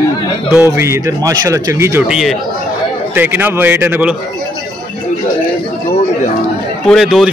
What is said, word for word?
दो भी इधर माशाल्लाह चंगी झोटी है। ते कितना वेट है इन्हां कोल? पूरे दो